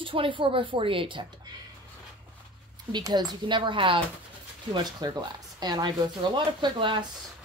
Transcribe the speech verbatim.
twenty-four by forty-eight Tekta, because you can never have too much clear glass. And I go through a lot of clear glass